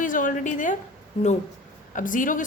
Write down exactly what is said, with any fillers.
is already there? No. अब zero किस